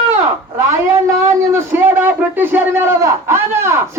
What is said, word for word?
ರಾಯಣ್ಣ ನಿನ್ನ ಸೇಡ ಬ್ರಿಟಿಷರ್ ಮೇಲದ